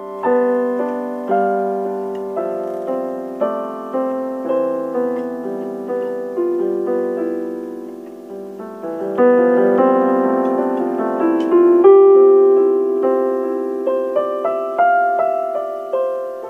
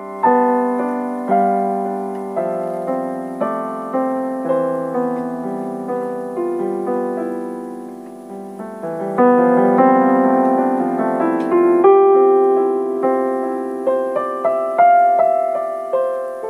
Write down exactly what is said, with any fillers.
(no speech)